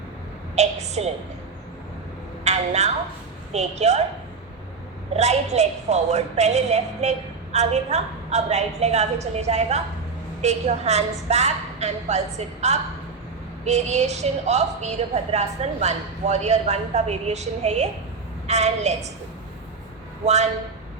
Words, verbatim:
Excellent. And now take your right leg forward. पहले left leg आगे था, अब right leg आगे चले जाएगा. Take your hands back and pulse it up. Variation of Veerabhadrasana one. Warrior one का variation है ये. And let's go. One,